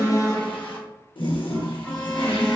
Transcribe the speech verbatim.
(no speech)